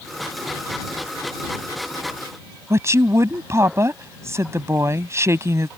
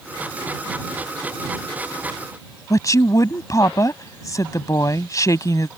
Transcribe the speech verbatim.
"But you wouldn't, Papa," said the boy, shaking